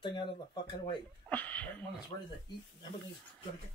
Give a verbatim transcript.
thing out of the fucking way. Right when it's ready to eat, everything's gonna get